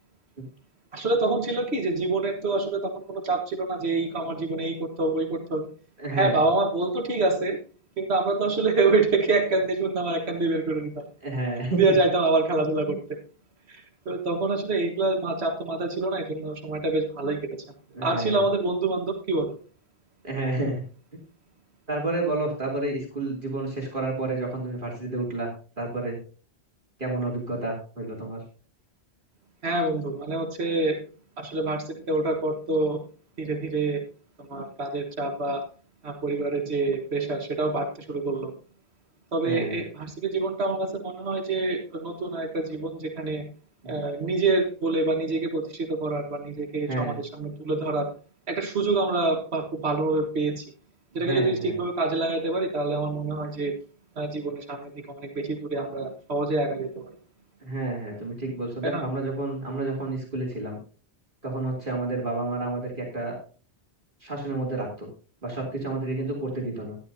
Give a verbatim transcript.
হুম। আসলে তখন ছিল কি যে জীবনের তো আসলে তখন কোনো চাপ ছিল না যে এই আমার জীবনে এই করতে হবে ওই করতে হবে। হ্যাঁ, হ্যাঁ, বাবা মা বলতো ঠিক আছে, কিন্তু আমরা তো আসলে ওইটাকে এক কান দিয়ে শুনতাম আর এক কান দিয়ে বের করে দিতাম, হ্যাঁ। দিয়ে যাইতাম আবার খেলাধুলা করতে। তো তখন আসলে এইগুলা মা- চাপ তো মাথায় ছিল না, এই জন্য সময়টা বেশ ভালোই কেটেছে। আর ছিল হ্যাঁ, আমাদের বন্ধু বান্ধব, কি বলো? হ্যাঁ, হ্যাঁ। তারপরে বলো, তারপরে স্কুল জীবন শেষ করার পরে যখন তুমি ভার্সিটিতে উঠলা, তারপরে কেমন অভিজ্ঞতা হইলো তোমার? হ্যাঁ বন্ধু, মানে হচ্ছে আসলে ভার্সিটিতে ওঠার পর তো ধীরে ধীরে তোমার কাজের চাপ বা আহ, পরিবারের যে প্রেশার সেটাও বাড়তে শুরু করলো। তবে হ্যাঁ, এই ভার্সিটি জীবনটা আমার কাছে মনে হয় যে নতুন একটা জীবন, যেখানে আহ, নিজের বলে বা নিজেকে প্রতিষ্ঠিত করার বা নিজেকে হ্যাঁ, সমাজের সামনে তুলে ধরার একটা সুযোগ আমরা বা- খুব ভালোভাবে পেয়েছি, যেটাকে হ্যাঁ, যদি হ্যাঁ, ঠিকভাবে কাজে লাগাতে পারি তাহলে আমার মনে হয় যে আহ, জীবনের সামনের দিকে অনেক বেশি দূরে আমরা সহজে এগিয়ে যেতে পারি, হ্যাঁ, হ্যাঁ, তুমি ঠিক বলছো। তাই দেখো, না? আমরা যখন আমরা যখন স্কুলে ছিলাম, তখন হচ্ছে আমাদের বাবা মারা আমাদেরকে একটা শাসনের মধ্যে রাখতো, বা সবকিছু আমাদেরকে কিন্তু করতে দিত না।